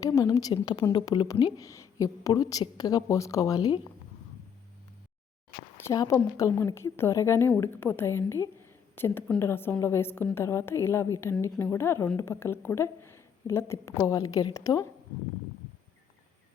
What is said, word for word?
అంటే మనం చింతపండు పులుపుని ఎప్పుడు చిక్కగా పోసుకోవాలి. చేప ముక్కలు మనకి త్వరగానే ఉడికిపోతాయండి. చింతపండు రసంలో వేసుకున్న తర్వాత ఇలా వీటన్నిటిని కూడా రెండు పక్కలకు కూడా ఇలా తిప్పుకోవాలి గరిటతో.